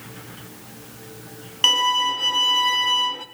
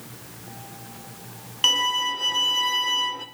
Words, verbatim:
(no speech)